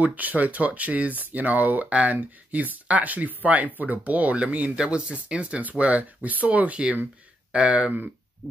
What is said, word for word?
good touches, you know, and he's actually fighting for the ball. I mean, there was this instance where we saw him um,